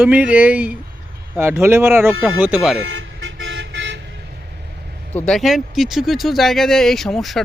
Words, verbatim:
জমির এই ঢলে পড়া রোগটা হতে পারে। তো দেখেন কিছু কিছু জায়গায় এই সমস্যা